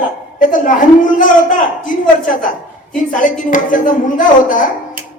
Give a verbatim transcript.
त्याचा लहान मुलगा होता तीन वर्षाचा तीन साडेतीन वर्षाचा मुलगा होता.